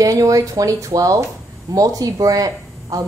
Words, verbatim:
January twenty twelve, multi-brand